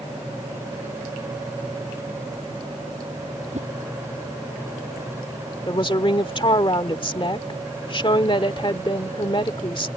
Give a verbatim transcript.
There was a ring of tar round its neck, showing that it had been hermetically